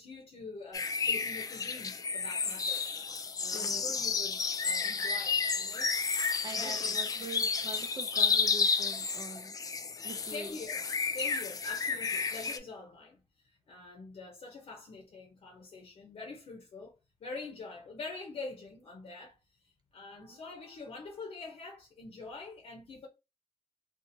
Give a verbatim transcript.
you to uh, Filipino cuisine for that matter. Uh, I'm sure you would uh, enjoy it. I had a wonderful conversation on Same here. Same here. Absolutely. Pleasure is all mine. And uh, such a fascinating conversation. Very fruitful. Very enjoyable. Very engaging on that. And so I wish you a wonderful day ahead. Enjoy and keep up.